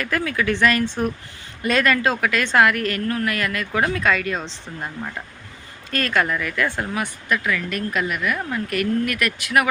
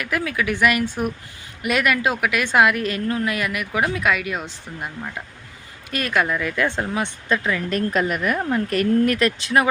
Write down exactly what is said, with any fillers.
అయితే మీకు డిజైన్స్ లేదంటే ఒకటే సారీ ఎన్ని ఉన్నాయి అనేది కూడా మీకు ఐడియా వస్తుందన్నమాట. ఈ కలర్ అయితే అసలు మస్తు ట్రెండింగ్ కలర్, మనకి ఎన్ని తెచ్చినా